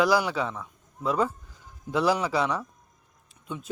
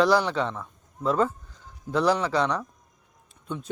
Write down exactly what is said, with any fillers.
दलाल नका आणा, बरोबर. दलाल नका आणा. तुमची